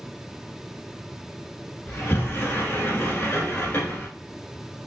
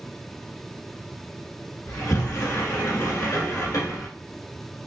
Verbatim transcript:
(no speech)